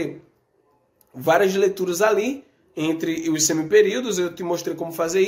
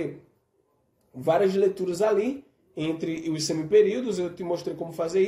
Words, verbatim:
várias leituras ali entre os semiperíodos. Eu te mostrei como fazer